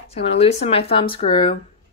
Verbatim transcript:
So I'm going to loosen my thumb screw